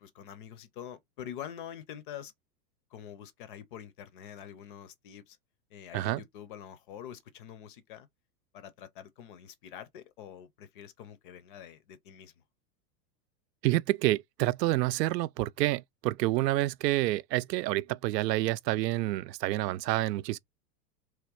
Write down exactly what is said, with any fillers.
pues, con amigos y todo, pero igual no intentas como buscar ahí por internet algunos tips, eh, ahí en Ajá. YouTube a lo mejor, o escuchando música para tratar como de inspirarte, o prefieres como que venga de de ti mismo. Fíjate que trato de no hacerlo, ¿por qué? Porque hubo una vez que es que ahorita, pues, ya la I A está bien está bien avanzada en muchis